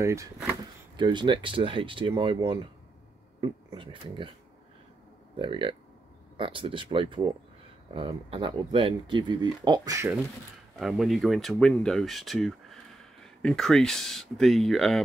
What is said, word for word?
Goes next to the H D M I one. Ooh, where's my finger? There we go. That's the display port, um, and that will then give you the option, um, when you go into Windows, to increase the um,